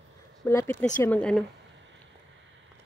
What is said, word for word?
Malapit na siya mag ano.